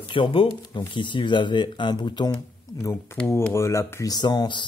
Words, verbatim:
turbo. Donc ici vous avez un bouton donc pour la puissance